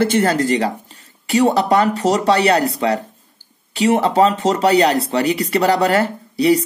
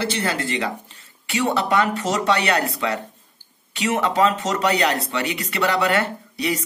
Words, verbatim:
चीज ध्यान दीजिएगा, Q upon four pi are square, Q upon four pi are square ये किसके बराबर है, ये